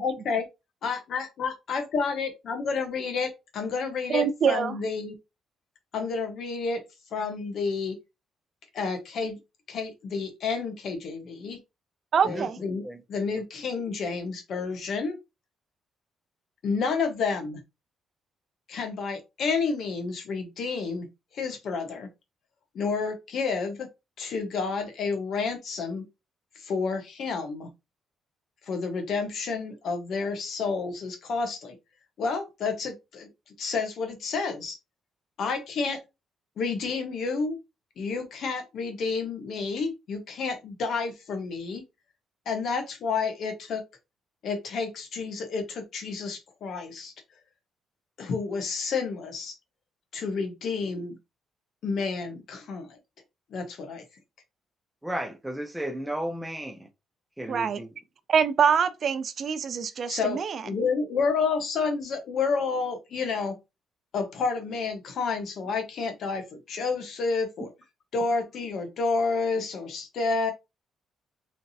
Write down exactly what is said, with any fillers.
Okay, I, I, I, I've got it. I'm gonna read it. I'm gonna read it Thank from you. the, I'm gonna read it from the, uh, K, K, the N K J V, the, Okay. the, the New King James Version. None of them can by any means redeem his brother, nor give to God a ransom for him, for the redemption of their souls is costly. Well, that's it. It says what it says. I can't redeem you. You can't redeem me. You can't die for me. And that's why it took, it takes Jesus, it took Jesus Christ, who was sinless, to redeem mankind. That's what I think. Right, because it said no man can right. redeem. And Bob thinks Jesus is just so a man. We're, we're all sons. We're all, you know, a part of mankind. So I can't die for Joseph or Dorothy or Doris or Steph.